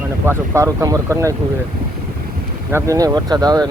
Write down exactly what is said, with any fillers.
અને પાછું કારું તમારે કરી નાખ્યું છે નક્કી નહીં વરસાદ આવે